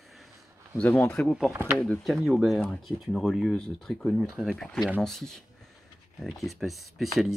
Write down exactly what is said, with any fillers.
Nous avons un très beau portrait de Camille Aubert, qui est une relieuse très connue, très réputée à Nancy, qui est spécialisée